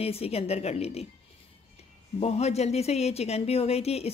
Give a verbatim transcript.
इसी के अंदर कर ली थी। बहुत जल्दी से ये चिकन भी हो गई थी।